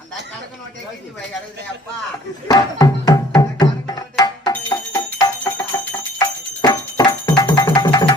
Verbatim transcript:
அந்த கணக்கு நோட்டை கிட்டி போய் கருதே அப்பா